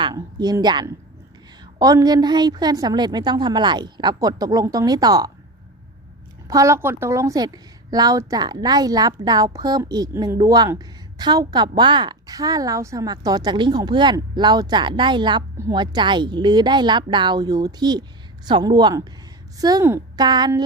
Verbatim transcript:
ยืนยันโอนเงินให้เพื่อนสำเร็จไม่ต้องทำอะไรเรากดตกลงตรงนี้ต่อพอเรากดตกลงเสร็จเราจะได้รับดาวเพิ่มอีกหนึ่งดวงเท่ากับว่าถ้าเราสมัครต่อจากลิงก์ของเพื่อนเราจะได้รับหัวใจหรือได้รับดาวอยู่ที่สองดวงซึ่งการ